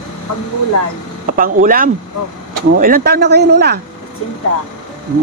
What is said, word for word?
Pang-ulay. Pang-ulam? Oh. Oh, ilang taon na kayo, Lola? Sinta.